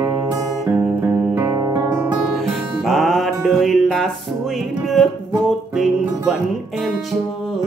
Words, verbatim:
Mà đời là suối nước vô tình vẫn em trôi.